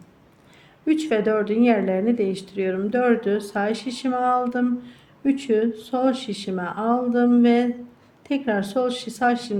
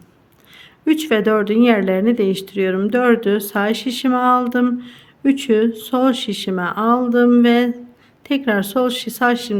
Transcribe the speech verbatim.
üç ve dördün yerlerini değiştiriyorum. dördü sağ şişime aldım. üçü sol şişime aldım ve tekrar sol sağ şişime